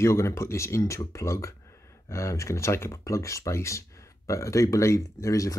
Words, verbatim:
you're going to put this into a plug. Uh, it's going to take up a plug space, but I do believe there is a